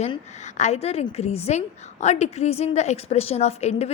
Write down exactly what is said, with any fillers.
either increasing or decreasing the expression of individual